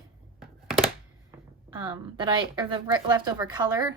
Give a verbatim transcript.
um, that I, or the leftover color